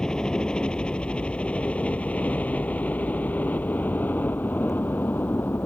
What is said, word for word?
(no speech)